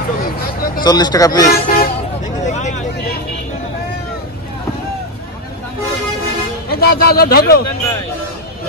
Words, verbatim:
চল্লিশ টাকা পিস। ঢোকো